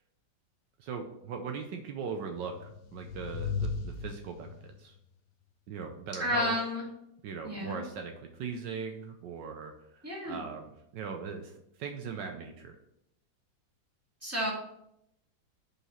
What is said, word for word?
So, what what do you think people overlook? Like, the the the physical benefits? You know, better health, Um, you know, more yeah. aesthetically pleasing, or, Yeah. um, you know, uh, th things of that nature. So